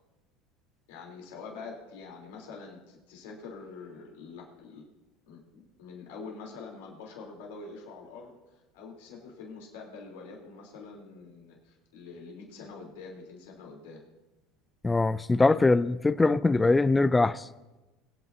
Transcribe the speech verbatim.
يعني سواء بقى يعني مثلا ت- تسافر ل- من اول مثلا ما البشر بدأوا يعيشوا على الارض، او تسافر في المستقبل وليكن مثلا ل مية سنة قدام، ميتين سنة قدام. اه بس انت عارف هي الفكرة ممكن تبقى ايه، نرجع احسن.